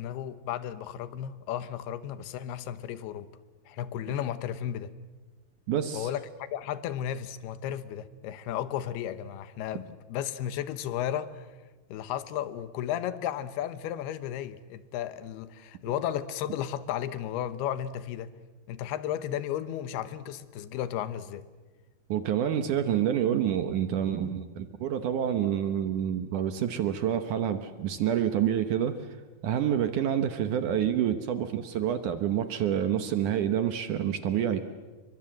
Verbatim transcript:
دماغه بعد ما خرجنا. اه احنا خرجنا، بس احنا احسن فريق في اوروبا، احنا كلنا معترفين بده. واقول بس لك حاجه، حتى المنافس معترف بده، احنا اقوى فريق يا جماعه. احنا بس مشاكل صغيره اللي حاصله، وكلها ناتجه عن فعلا فرقه ملهاش بدايل. انت ال... الوضع الاقتصادي اللي حط عليك الموضوع الموضوع اللي انت فيه ده. انت لحد دلوقتي داني اولمو مش عارفين قصه تسجيله هتبقى عامله ازاي. وكمان سيبك من داني اولمو، انت الكوره طبعا ما بتسيبش برشلونه في حالها بسيناريو طبيعي كده. اهم باكين عندك في الفرقه يجوا يتصابوا في نفس الوقت قبل ماتش نص النهائي، ده مش مش طبيعي.